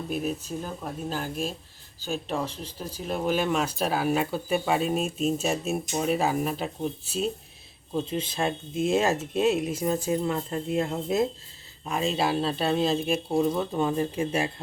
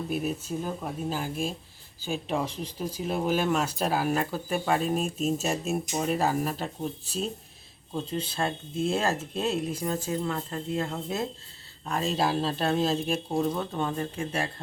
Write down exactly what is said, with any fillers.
বেড়েছিল কদিন আগে, শরীরটা অসুস্থ ছিল বলে মাছটা রান্না করতে পারিনি। তিন চার দিন পরে রান্নাটা করছি। কচুর শাক দিয়ে আজকে ইলিশ মাছের মাথা দিয়ে হবে, আর এই রান্নাটা আমি আজকে করব, তোমাদেরকে দেখা